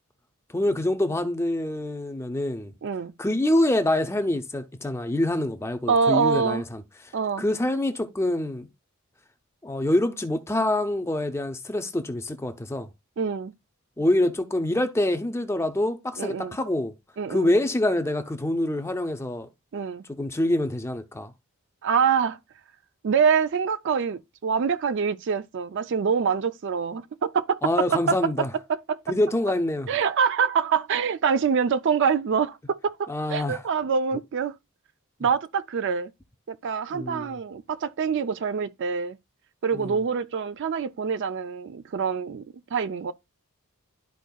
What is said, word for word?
돈을 그 정도 받으면은 응. 그 이후에 나의 삶이 있, 있잖아. 일하는 거 어, 말고 그 이후에 나의 어, 삶. 어. 그 삶이 조금 어, 여유롭지 못한 거에 대한 스트레스도 좀 있을 것 같아서 응. 오히려 조금 일할 때 힘들더라도 응, 빡세게 딱 응, 하고 응, 그 응, 외의 시간을 내가 그 돈을 활용해서 응. 조금 즐기면 되지 않을까. 아, 내 생각과 이- 완벽하게 일치했어. 나 지금 너무 만족스러워. 아, 감사합니다. 드디어 통과했네요. 당신 면접 통과했어. 아, 아, 너무 웃겨. 나도 딱 그래. 약간 음, 한탕 바짝 땡기고 젊을 때, 그리고 음. 노후를 좀 편하게 보내자는 그런 타입인 것